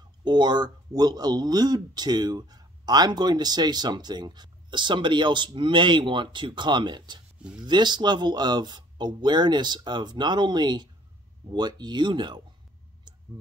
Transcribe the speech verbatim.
or will allude to, I'm going to say something, somebody else may want to comment. This level of awareness of not only what you know,